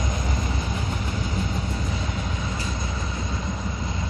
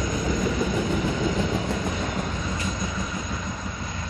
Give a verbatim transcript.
(no speech)